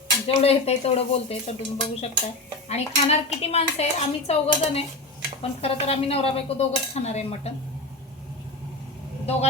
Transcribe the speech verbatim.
जेवढं येतंय तेवढं बोलते, तर तुम्ही बघू शकता. आणि खाणार किती माणसं आहे? आम्ही चौघ जण आहे, पण खरं तर आम्ही नवरा बायको दोघंच खाणार आहे मटण. दोघा